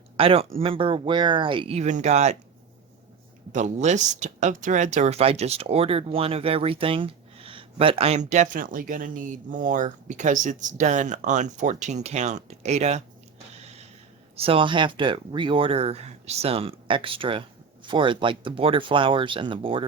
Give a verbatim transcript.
I don't remember where I even got the list of threads or if I just ordered one of everything. But I am definitely going to need more because it's done on fourteen count Aida. So I'll have to reorder some extra for like the border flowers and the border